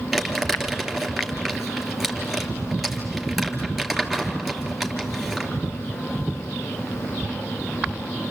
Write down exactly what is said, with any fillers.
(no speech)